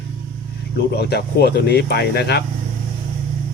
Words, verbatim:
หลุดออกจากขั้วตัวนี้ไปนะครับ